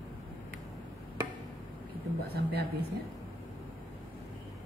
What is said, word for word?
Kita buat sampai habis ya.